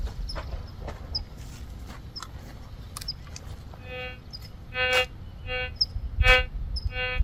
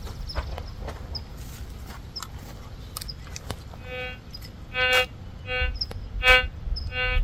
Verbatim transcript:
(no speech)